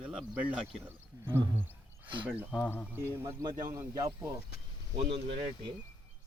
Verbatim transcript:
ಎಲ್ಲ ಬೆಳ್ಳು ಹಾಕಿರೋದು ಬೆಳ್ಳು ಈ ಮಧ್ಯ ಮಧ್ಯ ಒಂದೊಂದು ಗ್ಯಾಪು ಒಂದೊಂದು ವೆರೈಟಿ